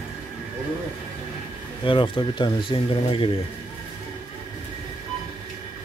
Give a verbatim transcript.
Her hafta bir tanesi indirime giriyor.